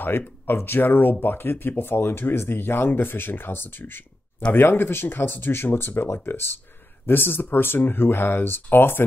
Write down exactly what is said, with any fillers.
type of general bucket people fall into is the Yang deficient constitution. Now, the Yang deficient constitution looks a bit like this. This is the person who has often